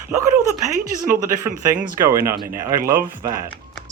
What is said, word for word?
Look at all the pages and all the different things going on in it. I love that.